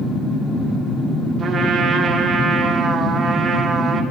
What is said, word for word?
(no speech)